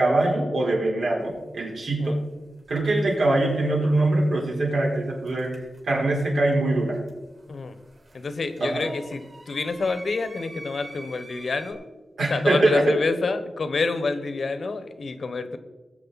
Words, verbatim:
caballo o de venado, el chito. Creo que el de caballo tiene otro nombre, pero sí se caracteriza por ser carne seca y muy dura. Mm. Entonces, yo ah. creo que si tú vienes a Valdivia, tienes que tomarte un valdiviano, o sea, tomarte la cerveza, comer un valdiviano y comerte